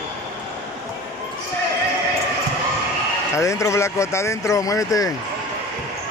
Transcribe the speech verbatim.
Está adentro, flaco, está adentro, muévete.